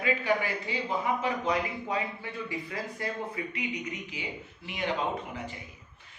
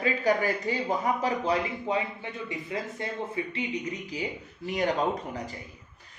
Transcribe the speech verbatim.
Operate कर रहे थे वहाँ पर बॉइलिंग पॉइंट में जो डिफरेंस है वो फिफ्टी डिग्री के नियर अबाउट होना चाहिए।